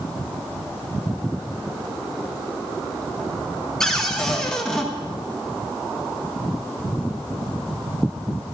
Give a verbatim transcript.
(no speech)